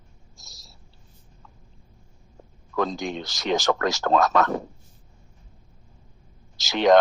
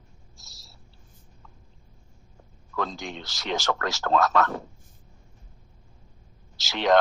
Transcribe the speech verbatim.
kundi si Yesu Kristong Ama. Siya